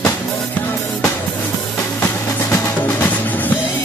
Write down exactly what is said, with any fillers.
(no speech)